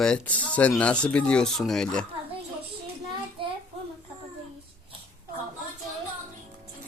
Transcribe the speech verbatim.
Evet, sen nasıl biliyorsun öyle?